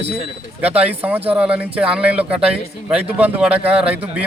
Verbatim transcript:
గత ఐదు సంవత్సరాల నుంచి ఆన్లైన్లో కట్ అయ్యి రైతు బంధు పడక రైతు